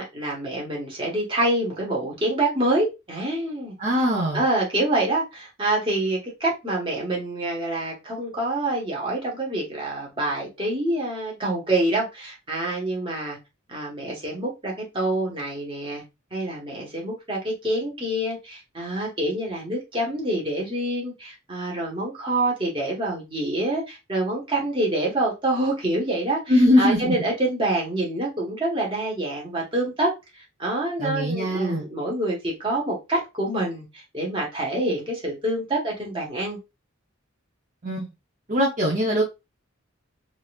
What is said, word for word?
là mẹ mình sẽ đi thay một cái bộ chén bát mới, à, Ờ. ờ, kiểu vậy đó. À, thì cái cách mà mẹ mình, à, là không có giỏi trong cái việc là bài trí, a, cầu kỳ đâu, à, nhưng mà, à, mẹ sẽ múc ra cái tô này nè, hay là mẹ sẽ múc ra cái chén kia, đó, kiểu như là, nước chấm thì để riêng, ờ, rồi món kho thì để vào dĩa, rồi món canh thì để vào tô, kiểu vậy đó. Ờ, cho nên ở trên bàn nhìn nó cũng rất là đa dạng và tươm tất. Đó, Đồng nó ý ừm, nha. mỗi người thì có một cách của mình để mà thể hiện cái sự tươm tất ở trên bàn ăn. Ừm, đúng là, kiểu như là, đôi